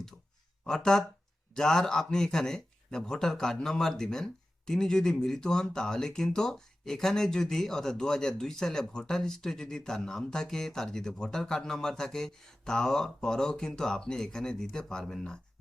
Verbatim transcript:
তথ্য, অর্থাৎ যার আপনি এখানে ভোটার কার্ড নাম্বার দিবেন তিনি যদি মৃত হন তাহলে কিন্তু এখানে যদি অর্থাৎ দু হাজার দুই সালে ভোটার লিস্টে যদি তার নাম থাকে, তার যদি ভোটার কার্ড নাম্বার থাকে, তারপরেও কিন্তু আপনি এখানে দিতে পারবেন না।